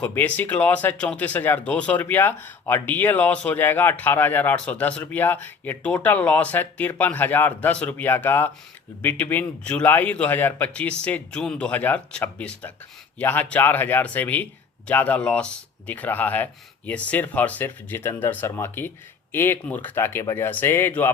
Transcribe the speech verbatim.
तो basic loss है चौंतीस हज़ार दो सौ रुपया और डीए लॉस हो जाएगा अठारह हज़ार आठ सौ दस रुपया। ये टोटल लॉस है तिरपन हज़ार दस रुपया का बिटवीन जुलाई दो हज़ार पच्चीस से जून दो हज़ार छब्बीस तक। यहाँ चार हज़ार से भी ज़्यादा लॉस दिख रहा है। ये सिर्फ और सिर्फ जितेंद्र शर्मा की एक मूर्खता के वजह से, जो